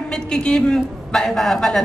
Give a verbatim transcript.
mitgegeben, weil, weil er